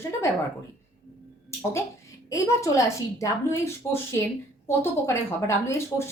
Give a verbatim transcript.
সেটা ব্যবহার করি। ওকে, এইবার চলে আসি ডাব্লিউএইচ কোশ্চেন কত প্রকারের হবে। WH question